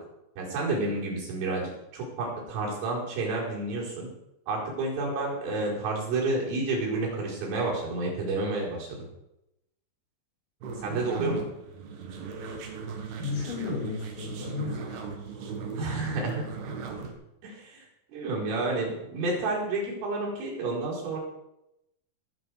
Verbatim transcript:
Yani sen de benim gibisin birazcık. Çok farklı tarzdan şeyler dinliyorsun. Artık o yüzden ben e, tarzları iyice birbirine karıştırmaya başladım. Ayıp edememeye başladım. Sende de oluyor mu? Bilmiyorum ya, hani metal, reggae falan okey de ondan sonra